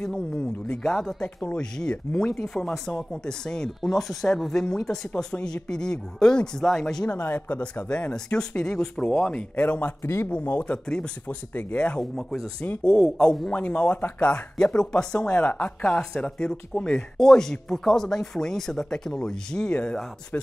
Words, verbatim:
num mundo ligado à tecnologia, muita informação acontecendo, o nosso cérebro vê muitas situações de perigo. Antes lá, imagina na época das cavernas, que os perigos para o homem era uma tribo, uma outra tribo, se fosse ter guerra, alguma coisa assim, ou algum animal atacar. E a preocupação era a caça, era ter o que comer. Hoje, por causa da influência da tecnologia, as pessoas